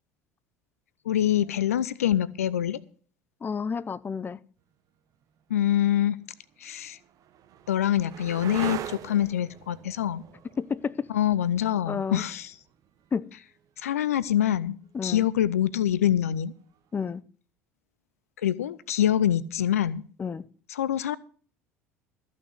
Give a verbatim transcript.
우리 밸런스 게임 몇 개 해볼래? 어, 해봐, 뭔데? 음, 너랑은 약간 연애 쪽 하면 재밌을 것 같아서, 어, 먼저, 어, 사랑하지만 응, 기억을 모두 잃은 연인. 응, 그리고 기억은 있지만 응. 서로